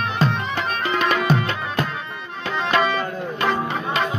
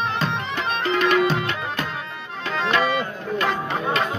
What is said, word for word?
(no speech)